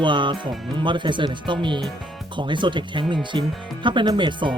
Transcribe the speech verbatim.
ตัวของมอดไคเซอร์เนี่ยจะต้องมีของ Exotech Tank หนึ่งชิ้นถ้าเป็นดาเมจสอง